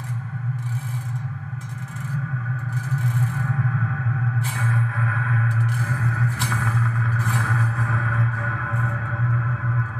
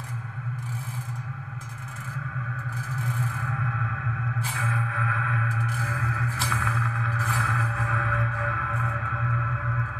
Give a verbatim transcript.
(no speech)